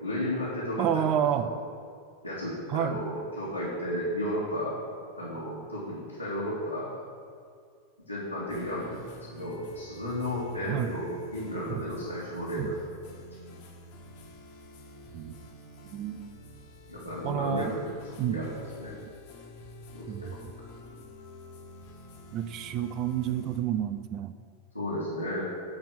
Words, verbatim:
アメリカってどんなあやつ、あ、はい。あの、教会ってヨーロッパ、あの、特に北ヨーロッパ全般的だと思うんですけど、それの、えっはい。と、イングランドでの最初の例だと思うんですよ。だからあ今の、逆うん。逆ですね。うん、歴史を感じる建物なんですね。そうですね。